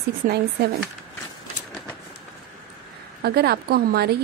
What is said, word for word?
Six nine seven. अगर आपको हमारे